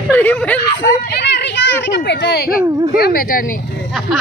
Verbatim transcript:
Rika, Rika beda ya? Rika beda nih.